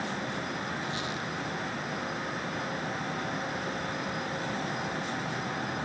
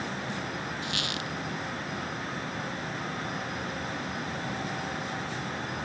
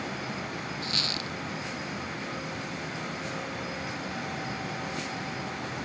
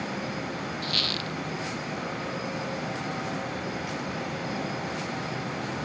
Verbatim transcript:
(no speech)